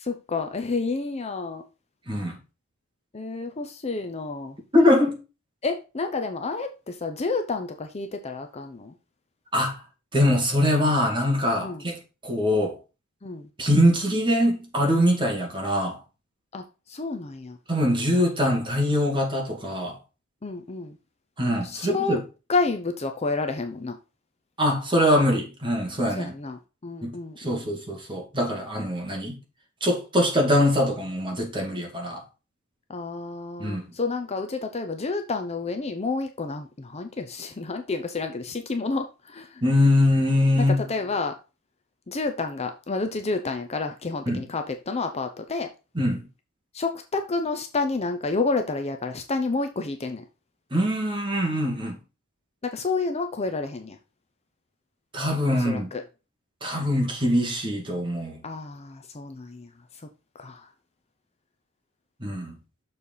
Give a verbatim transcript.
そっか。えー、いいんや。うん。えー、欲しいな。え、なんかでもあれってさ、絨毯とか引いてたらあかんの？あ、でもそれはなんかうん。結構うん。ピンキリであるみたいやから、あ、そうなんや。多分絨毯対応型とか、うんうん。うん、それこ障そ、害物は超えられへんもんな。あ、それは無理。うん、そうやね。そうやんな。うんううんうん。そうそうそうそう。だから、あの、何ちょっとした段差とかも、まあ、絶対無理やから。うああ、ん。そうなんかうち例えば絨毯の上にもう一個なん、なんていうんし、なんていうんか知らんけど敷物うーん。なんか例えば絨毯が、まあ、うち絨毯やから基本的にうん。カーペットのアパートでうん。食卓の下になんか汚れたら嫌やから下にもう一個引いてんねん。うーん。うん。うん。なんかそういうのは超えられへんねん。多おそら分、く。多分厳しいと思う。ああ、そうなんや。そっか。うん。